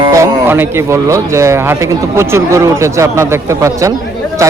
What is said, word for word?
কম। অনেকেই বললো যে হাটে কিন্তু প্রচুর গরু উঠেছে, আপনারা দেখতে পাচ্ছেন।